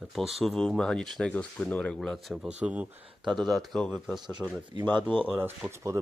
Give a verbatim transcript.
posuwu mechanicznego z płynną regulacją posuwu. Ta dodatkowo wyposażone w imadło oraz pod spodem